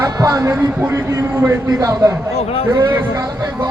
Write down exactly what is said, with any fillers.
ਭਾਨੇ ਦੀ ਪੂਰੀ team ਨੂੰ ਬੇਨਤੀ ਕਰਦਾ ਜਿਵੇਂ ਇਸ ਗੱਲ ਤੇ